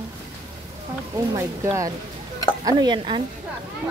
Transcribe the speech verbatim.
Oh my God. Ano yan, An?